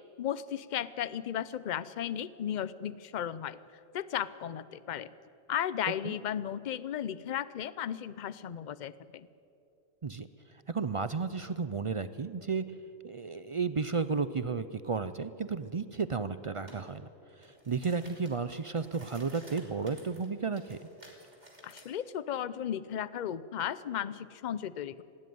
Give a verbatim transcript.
মস্তিষ্কে একটা ইতিবাচক রাসায়নিক নিয়স- নিঃসরণ হয়, যা চাপ কমাতে পারে। আর ওকে। ডায়েরি বা নোটে এগুলো লিখে রাখলে মানসিক ভারসাম্য বজায় থাকে। জি। এখন মাঝে, মাঝে শুধু মনে রাখি যে এ এই বিষয়গুলো কিভাবে কি করা যায়। কিন্তু লিখে তেমন একটা রাখা হয় না। লিখে রাখলে কি মানসিক স্বাস্থ্য ভালো রাখতে বড় একটা ভূমিকা রাখে? আসলে ছোট অর্জন লিখে রাখার অভ্যাস মানসিক সঞ্চয় তৈরি করে।